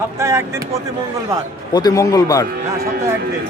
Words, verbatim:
সপ্তাহে একদিন প্রতি মঙ্গলবার। প্রতি মঙ্গলবার? হ্যাঁ, সপ্তাহে একদিন।